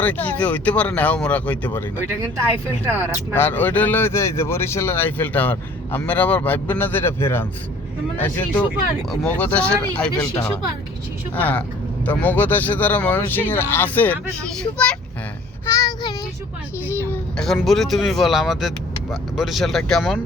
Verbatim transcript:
কি যে হইতে পারে না আমরা কইতে পারি না। ওইটা কিন্তু আইফেল টাওয়ার আপনার, আর ওইটা হলো এই যে বরিশালের আইফেল টাওয়ার। আমরা আবার ভাববেন না যে এটা ফ্রান্স, এটা তো মগদেশের আইফেল টাওয়ার। হ্যাঁ, তো মগদেশে যারা ময়মনসিংহের আছে, হ্যাঁ। এখন বুড়ি তুমি বল আমাদের বরিশালটা কেমন?